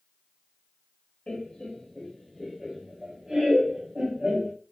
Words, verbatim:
(no speech)